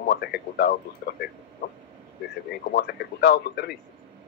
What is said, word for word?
cómo has ejecutado tus procesos, ¿no? Te dicen bien cómo has ejecutado tus servicios.